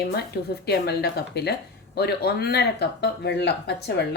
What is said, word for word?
to fifty M എല്ലിൻ്റെ കപ്പിൽ ഒരു ഒന്നര കപ്പ് വെള്ളം, പച്ചവെള്ളം